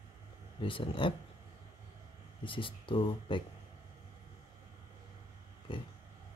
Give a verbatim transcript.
This is an app, this is to pack. Okay.